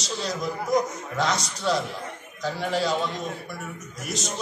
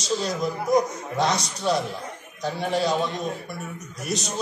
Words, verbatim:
ಹೊರತು ರಾಷ್ಟ್ರ ಅಲ್ಲ. ಕನ್ನಡ ಯಾವಾಗಲೂ ಒಪ್ಕೊಂಡಿರೋದು ದೇಶ.